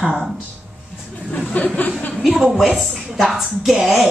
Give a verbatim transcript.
And we have a whisk, that's gay.